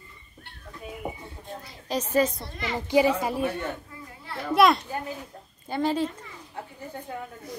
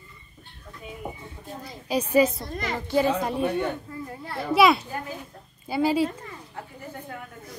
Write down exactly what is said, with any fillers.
Es eso, que no quiere salir. Ya, ya merita.